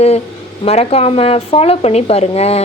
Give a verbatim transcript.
மறக்காமல் ஃபாலோ பண்ணி பாருங்கள்.